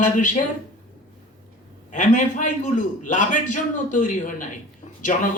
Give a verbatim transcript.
বাংলাদেশের এমএফআই গুলো লাভের জন্য তৈরি হয় নাই, জনগণ